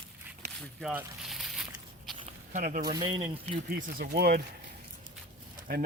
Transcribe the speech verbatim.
We've got kind of the remaining few pieces of wood. And